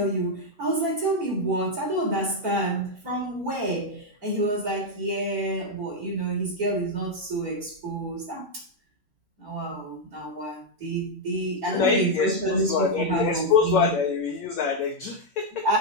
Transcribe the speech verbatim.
you. I was like, tell me what? I don't understand. From where? And he was like, yeah, but you know, his girl is not so exposed. Ah, now wow, now wow. They they I don't Now know the if the impression exposed these one, people if the have of exposed one, me. then you will use her lecture.